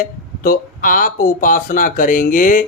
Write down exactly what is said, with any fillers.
तो आप उपासना करेंगे